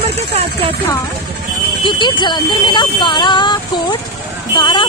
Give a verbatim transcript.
के साथ कैसे? हाँ, क्योंकि जलंधर में ना बारह कोर्ट बारह